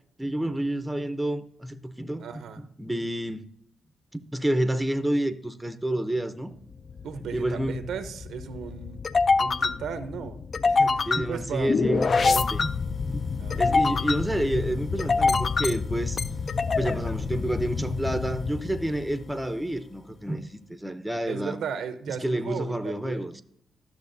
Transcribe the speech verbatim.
Sí, yo, por ejemplo, yo estaba viendo hace poquito, Ajá. vi pues que Vegeta sigue haciendo directos casi todos los días, ¿no? Uf, Y me Vegeta, parece muy... Vegeta es, es un, un titán, ¿no? Y Pues además sigue, pa... sigue constante. Es, y, y no sé, y es muy impresionante también porque él, pues, pues ya pasado mucho tiempo, igual tiene mucha plata. Yo creo que ya tiene él para vivir, no creo que necesite. O sea, él ya de Es verdad, verdad, es- ya es es que un le gusta hobby jugar también. videojuegos.